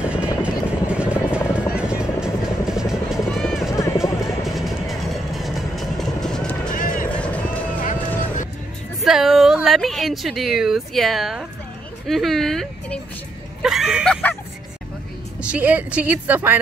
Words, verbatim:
So let me introduce, yeah. Mm-hmm. She, eat, she eats the final.